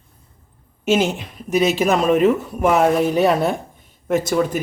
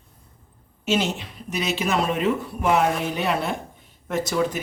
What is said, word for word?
ഇനി ഇതിലേക്ക് നമ്മളൊരു വാഴയിലയാണ് വെച്ച് കൊടുത്തിരിക്കുന്നത്.